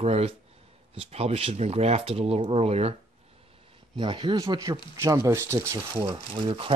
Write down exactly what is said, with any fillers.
growth. This probably should have been grafted a little earlier. Now here's what your jumbo sticks are for, or your